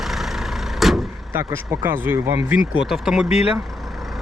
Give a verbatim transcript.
Також показую вам він-код автомобіля.